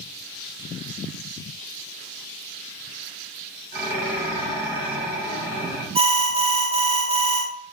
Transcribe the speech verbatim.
(no speech)